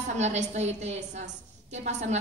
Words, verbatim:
amb la resta d'I T S? Què passa amb les